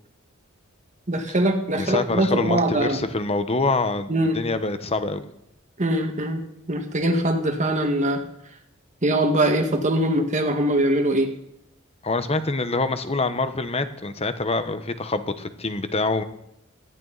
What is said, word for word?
دخلك من ساعة دخلك ما دخلوا نقطة المالتي فيرس واحدة. في الموضوع الدنيا مم. بقت صعبة قوي. مم. مم. محتاجين حد فعلا يقعد بقى ايه فاضلهم متابع هما بيعملوا ايه. هو انا سمعت ان اللي هو مسؤول عن مارفل مات، ومن ساعتها بقى بقى في تخبط في التيم بتاعه.